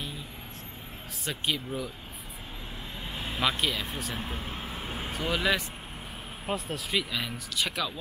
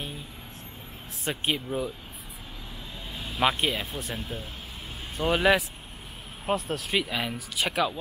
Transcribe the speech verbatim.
Circuit Road Market and Food Center. So let's cross the street and check out what